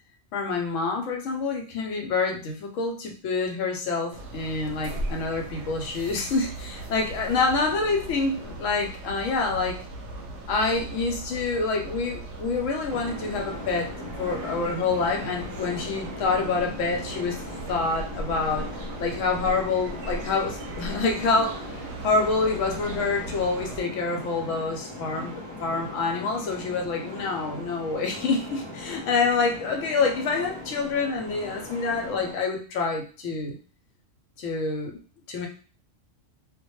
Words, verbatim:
For my mom, for example, it can be very difficult to put herself in like another people's shoes. like uh, now, now that I think, like uh, yeah, like I used to like we we really wanted to have a pet for our whole life, and when she thought about a pet, she was thought about like how horrible, like how like how horrible it was for her to always take care of all those farm farm animals. So she was like, no, no way. And I'm like, okay, like if I had children and they asked me that, like I would try to to to make